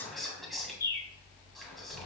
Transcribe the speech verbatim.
soixante-dix